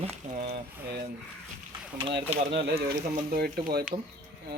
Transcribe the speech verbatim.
നമ്മൾ നേരത്തെ പറഞ്ഞ പോലെ ജോലി സംബന്ധമായിട്ട് പോയപ്പം